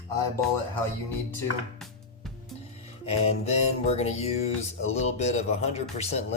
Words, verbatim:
eyeball it how you need to. And then we're going to use a little bit of one hundred percent